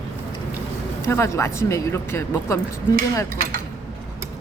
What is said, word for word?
해가지고 아침에 이렇게 먹고 하면 든든할 것 같아.